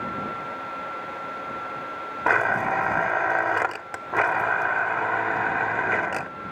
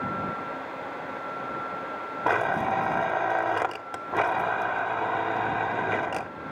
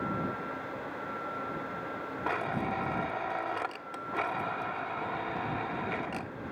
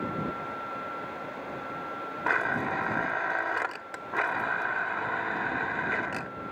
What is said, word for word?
(no speech)